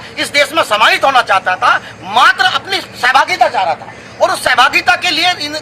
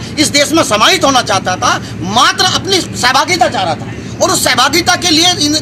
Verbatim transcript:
इस देश में समाहित होना चाहता था, मात्र अपनी सहभागिता चाह रहा था और उस सहभागिता के लिए